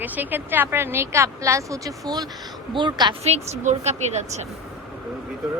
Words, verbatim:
সেক্ষেত্রে আপনারা নেকাব প্লাস হচ্ছে ফুল বোরকা ফিক্সড বোরকা পেয়ে যাচ্ছেন। ভিতরে